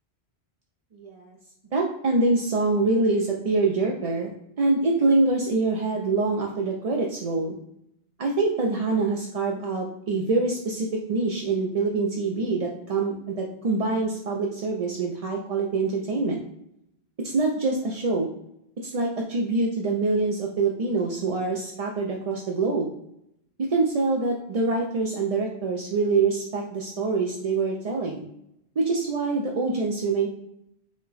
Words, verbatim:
Yes, that ending song really is a tearjerker, and it lingers in your head long after the credits roll. I think Tadhana has carved out a very specific niche in Philippine T V that com- that combines public service with high-quality entertainment. It's not just a show. It's like a tribute to the millions of Filipinos who are scattered across the globe. You can tell that the writers and directors really respect the stories they were telling, which is why the audience remain